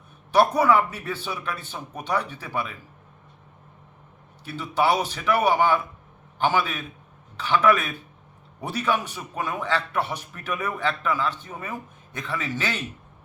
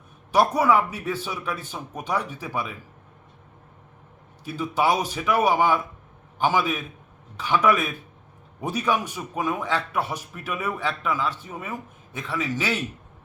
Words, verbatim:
তখন আপনি বেসরকারি কোথায় যেতে পারেন। কিন্তু তাও সেটাও আমার আমাদের ঘাটালের অধিকাংশ কোনো একটা হসপিটালেও একটা নার্সিংহোমেও এখানে নেই।